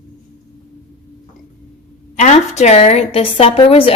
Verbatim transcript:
After the supper was